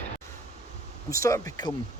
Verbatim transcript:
I'm starting to become